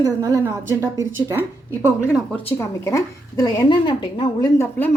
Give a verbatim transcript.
அதனால நான் அர்ஜென்ட்டாக பிரிச்சுட்டேன். இப்போ உங்களுக்கு நான் பொரிச்சு காமிக்கிறேன். இதில் என்னென்ன அப்படின்னா உளுந்தப்பளம்,